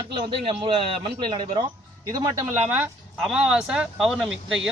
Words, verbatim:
நாட்கள் வந்து இங்கே மண்குளியல் நடைபெறும். இது மட்டும் இல்லாமல் அமாவாசை, பௌர்ணமி இந்த